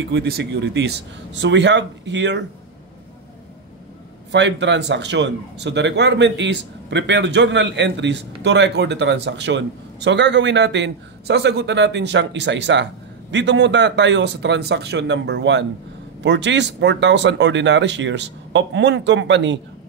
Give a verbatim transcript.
equity securities. So we have here five transactions. So the requirement is prepare journal entries to record the transaction. So gagawin natin, sasagutan natin siyang isa-isa. Dito muna tayo sa transaction number one. Purchase four thousand ordinary shares of Moon Company